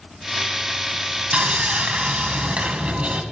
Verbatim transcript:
(no speech)